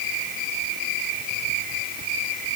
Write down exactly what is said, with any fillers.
(no speech)